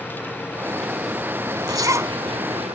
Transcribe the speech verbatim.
(no speech)